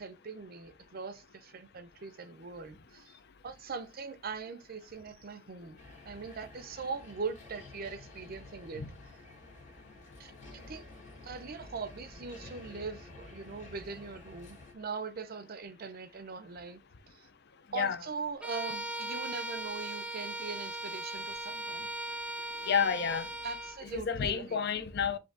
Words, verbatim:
helping me across different countries and world, or something I am facing at my home. I mean, that is so good that we are experiencing it. I think earlier hobbies used to live, you know, within your room. Now it is on the internet and online. Yeah, Also, um, you never know, you can be an inspiration to someone. yeah, yeah. This is the main Absolutely. point now.